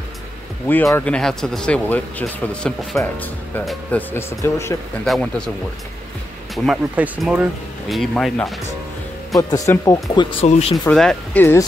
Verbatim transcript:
we are going to have to disable it just for the simple fact that this is the dealership and that one doesn't work. We might replace the motor, we might not. But the simple, quick solution for that is